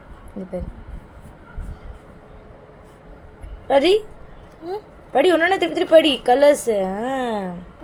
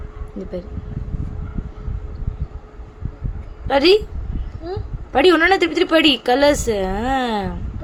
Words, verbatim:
இது பேர் படி படி ஒன்று திருப்பி திருப்பி படி கலர்ஸு